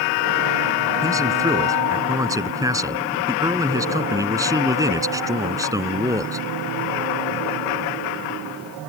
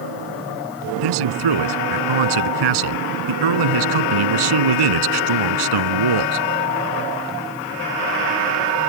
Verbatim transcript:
Passing through it, at odds of the castle, the Earl and his company were soon within its strong stone walls.